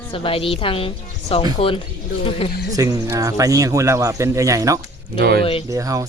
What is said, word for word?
สบายดีทั้งสองคนซึ่งฝ่ายหญิงฮู้แล้วว่าเป็นเอื้อใหญ่เนาะโดยเดี๋ยวเฮา